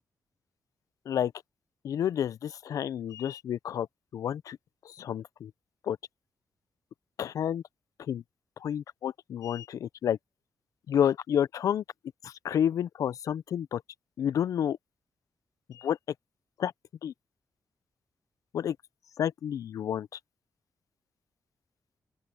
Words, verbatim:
Like, you know, there's this time you just wake up, you want to eat something, but can't pinpoint what you want to eat. Like your your tongue, it's craving for something, but you don't know what exactly what exactly you want.